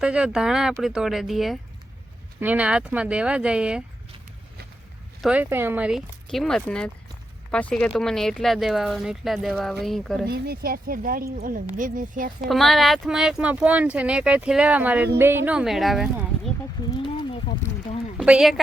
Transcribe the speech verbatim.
તો જો ધાણા આપણી તોડે દઈએ ને એના હાથમાં દેવા જઈએ તોય કંઈ અમારી કિંમત નથી. પાછી કે તું મને એટલા દેવા આવે ને એટલા દેવા આવે અહીં કરે. તો મારા હાથમાં એકમાં ફોન છે ને એક અહીંથી લેવા મારે બે નો મેળ આવે. એક